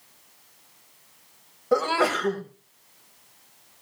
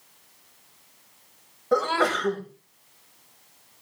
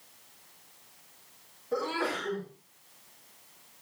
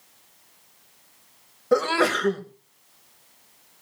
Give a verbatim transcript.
(no speech)